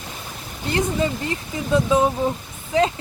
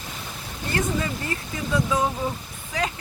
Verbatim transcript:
Пізно бігти додому. Все.